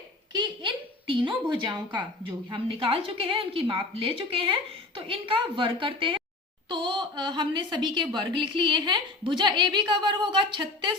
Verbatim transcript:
कि इन तीनों भुजाओं का जो हम निकाल चुके हैं, इनकी माप ले चुके हैं, तो इनका वर्ग करते हैं। तो हमने सभी के वर्ग लिख लिए हैं। भुजा ए बी का वर्ग होगा छत्तीस